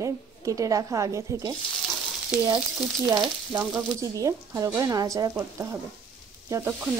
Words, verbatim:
কেটে রাখা আগে থেকে পেঁয়াজ কুচি আর লঙ্কা কুচি দিয়ে ভালো করে নাড়াচাড়া করতে হবে যতক্ষণ